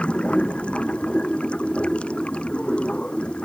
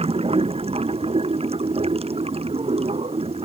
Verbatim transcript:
(no speech)